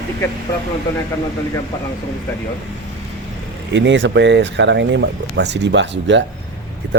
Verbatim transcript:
Tiket penonton yang akan nonton Liga empat langsung di stadion? Ini sampai sekarang ini masih dibahas juga. Kita